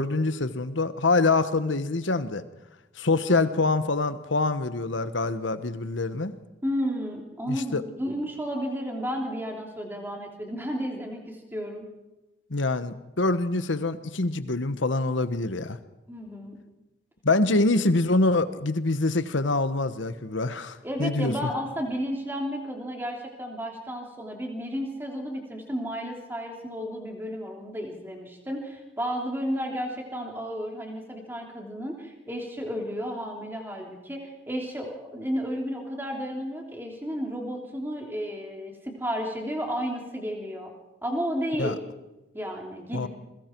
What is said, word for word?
dördüncü sezonda hala aklımda, izleyeceğim de. Sosyal puan falan puan veriyorlar galiba birbirlerine. Hmm, onu İşte duymuş olabilirim. Ben de bir yerden sonra devam etmedim. Ben de izlemek istiyorum. yani dördüncü sezon ikinci bölüm falan olabilir ya. Hı hı. Bence en iyisi biz onu gidip izlesek fena olmaz ya Kübra. Ne Evet ya, ben diyorsun? aslında bilinçlenmek adına gerçekten baştan sona bir birinci sezonu bitirmiştim. Miley Cyrus'ın olduğu bir bölüm var. Onu da izlemiştim. Bazı bölümler gerçekten ağır. Hani mesela bir tane kadının eşi ölüyor hamile halbuki. Eşinin ölümüne o kadar dayanamıyor ki eşinin robotunu e, sipariş ediyor ve aynısı geliyor. Ama o Ya değil. Yani gidip o